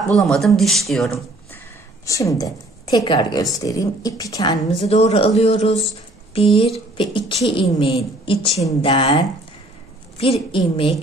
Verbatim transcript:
bulamadım, diş diyorum. Şimdi tekrar göstereyim. İpi kendimize doğru alıyoruz. Bir ve iki ilmeğin içinden bir ilmek